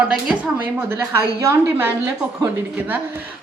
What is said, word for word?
തുടങ്ങിയ സമയം മുതൽ ഹൈ ഓൺ ഡിമാൻഡിൽ പൊക്കോണ്ടിരിക്കുന്ന